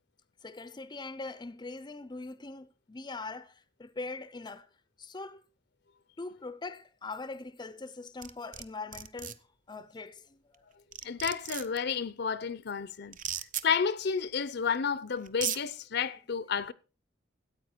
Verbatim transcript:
scarcity and uh, increasing, do you think we are prepared enough so to protect our agriculture system for environmental uh, threats? And that's a very important concern. Climate change is one of the biggest threat to agriculture